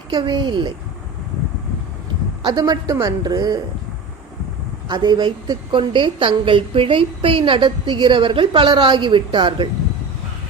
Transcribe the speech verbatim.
க்கவே இல்லை. அது மட்டுமன்று, அதை வைத்துக்கொண்டே தங்கள் பிழைப்பை நடத்துகிறவர்கள் பலராகிவிட்டார்கள்.